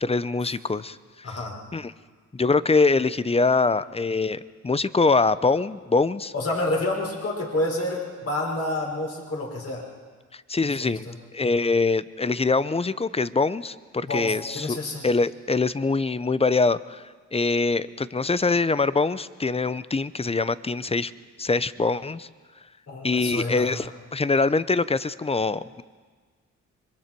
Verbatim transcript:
Tres músicos. Ajá. Hmm, Yo creo que elegiría eh, músico a Bone, Bones. O sea, me refiero a músico que puede ser banda, músico, lo que sea. Sí, sí, sí. Instrumento. Eh, elegiría a un músico que es Bones, porque Bones, ¿quién es su- ese? él, él es muy, muy variado. Eh, pues no sé si se hace llamar Bones, tiene un team que se llama Team Sesh, Sesh Bones, No me y suena. es generalmente lo que hace es como